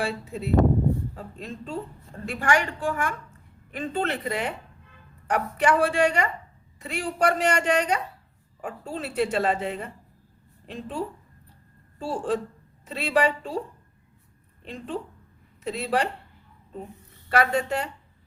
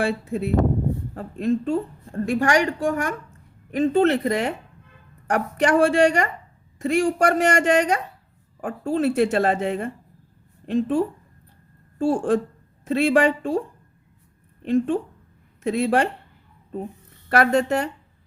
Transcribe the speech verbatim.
By three. अब into, divide को हम इंटू लिख रहे हैं, अब क्या हो जाएगा, थ्री ऊपर में आ जाएगा और टू नीचे चला जाएगा, into two, three by two into three by two कर देते हैं।